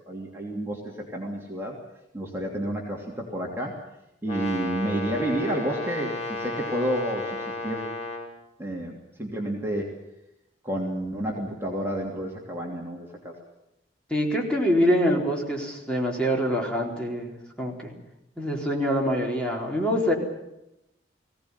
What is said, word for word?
Hay, hay un bosque cercano a mi ciudad, me gustaría tener una casita por acá y me iría a vivir al bosque si sé que puedo subsistir eh, simplemente con una computadora dentro de esa cabaña, ¿no? De esa casa. Sí, creo que vivir en el bosque es demasiado relajante, es como que es el sueño de la mayoría. A mí me gusta